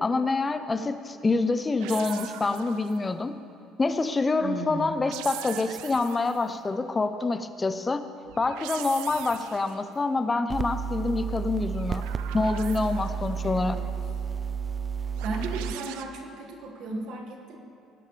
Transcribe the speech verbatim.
Ama meğer asit yüzdesi yüzde onmuş. Ben bunu bilmiyordum. Neyse sürüyorum falan. beş dakika geçti, yanmaya başladı. Korktum açıkçası. Belki de normal başta yanması ama ben hemen sildim, yıkadım yüzümü. Ne olur ne olmaz sonuç olarak. Bence de çok kötü kokuyor, onu fark ettim.